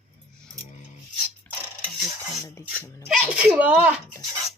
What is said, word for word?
ঠান্ডা দিচ্ছে মানে